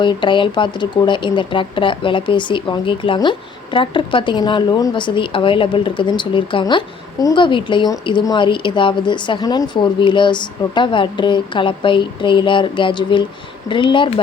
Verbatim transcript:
போய் ட்ரையல் பார்த்துட்டு கூட இந்த டிராக்டரை விலை பேசி வாங்கிக்கலாங்க. டிராக்டருக்கு பார்த்தீங்கன்னா லோன் வசதி அவைலபிள் இருக்குதுன்னு சொல்லியிருக்காங்க. உங்கள் வீட்லேயும் இது மாதிரி ஏதாவது செகண்ட் ஹேண்ட் ஃபோர் வீலர்ஸ், ரொட்டாவேட்ரு, கலப்பை, ட்ரெய்லர், கேஜுவில், ட்ரில்லர்,